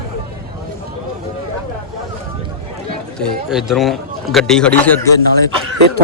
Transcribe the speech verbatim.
ਤੇ ਇਧਰੋਂ ਗੱਡੀ ਖੜੀ ਸੀ ਅੱਗੇ ਨਾਲੇ